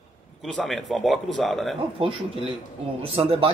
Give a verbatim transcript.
Cruzamento, foi uma bola cruzada, né? Não, foi um chute. Ele, o Sander bate.